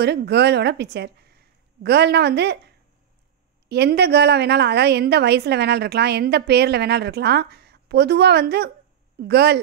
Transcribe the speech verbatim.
ஒரு கேர்ளோட பிக்சர். கேர்ள்னால் வந்து எந்த கேர்ளாக வேணாலும், அதாவது எந்த வயசில் வேணாலும் இருக்கலாம், எந்த பேரில் வேணாலும் இருக்கலாம். பொதுவாக வந்து கேர்ள்